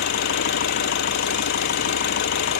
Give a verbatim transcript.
(no speech)